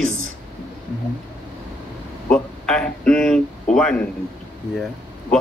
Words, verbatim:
is. Mm-hmm. W- uh, mm, one. Yeah.